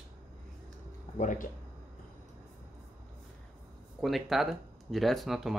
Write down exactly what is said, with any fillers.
Agora aqui, ó. Conectada direto na tomada.